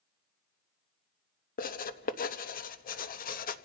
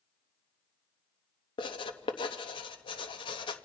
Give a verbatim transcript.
(no speech)